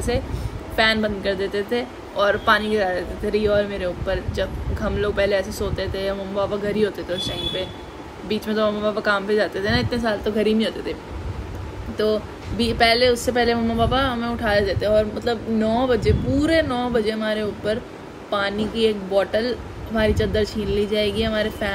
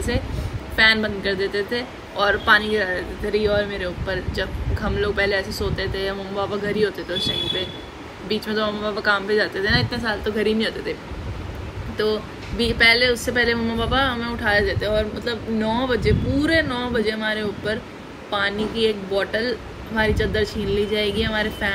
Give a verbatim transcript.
से फैन बंद कर देते थे और पानी गिरा देते थे रिया और मेरे ऊपर। जब हम लोग पहले ऐसे सोते थे, मम्मी पापा घर ही होते थे उस टाइम पे, बीच में तो मम्मी पापा काम पे जाते थे ना, इतने साल तो घर ही नहीं होते थे। तो भी पहले उससे पहले मम्मी पापा हमें उठा देते थे और मतलब नौ बजे पूरे नौ बजे हमारे ऊपर पानी की एक बोतल, हमारी चादर छीन ली जाएगी, हमारे फैन